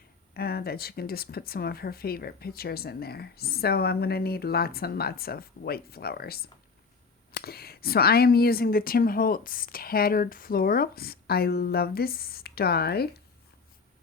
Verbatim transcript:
uh, that she can just put some of her favorite pictures in there. So I'm going to need lots and lots of white flowers. So I am using the Tim Holtz Tattered Florals. I love this die.